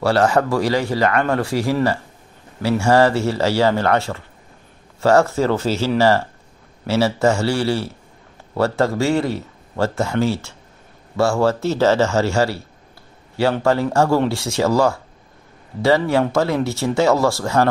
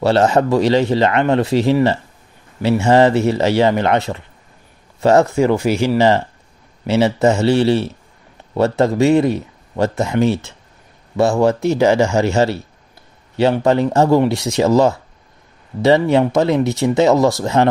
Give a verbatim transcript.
ولا أحب إليه العمل فيهن من هذه الأيام العشر، فأكثر فيهن من التهليل والtakbir والتحميد. Bahwa tidak ada hari-hari yang paling agung di sisi Allah dan yang paling dicintai Allah Subhanahu